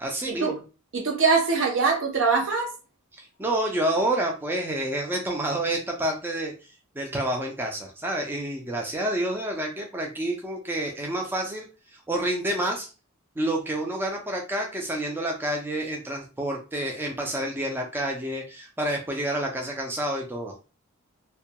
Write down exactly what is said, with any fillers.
Así ¿Y mismo. tú, ¿Y tú qué haces allá? ¿Tú trabajas? No, yo ahora pues he retomado esta parte de, del trabajo en casa, ¿sabes? Y gracias a Dios, de verdad que por aquí como que es más fácil o rinde más lo que uno gana por acá que saliendo a la calle, en transporte, en pasar el día en la calle, para después llegar a la casa cansado y todo.